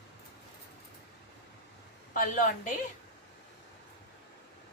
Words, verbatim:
పళ్ళు అండి.